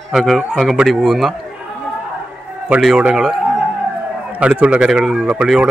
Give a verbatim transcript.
അകമ്പടി പോകുന്ന പള്ളിയോടങ്ങൾ, അടുത്തുള്ള കരകളിലുള്ള പള്ളിയോട